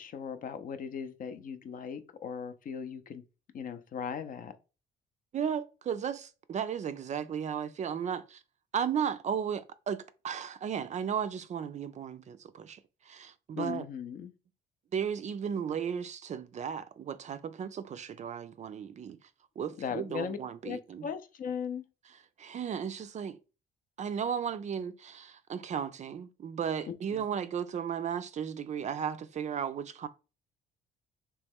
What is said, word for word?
Sure about what it is that you'd like or feel you could, you know, thrive at. Yeah, cause that's that is exactly how I feel. I'm not I'm not always like, again, I know I just wanna be a boring pencil pusher, but Mhm. there's even layers to that. What type of pencil pusher do I wanna be? What That was field do I gonna be wanna the be next in? question. Yeah, it's just like, I know I wanna be in accounting, but even Mhm. when I go through my master's degree, I have to figure out which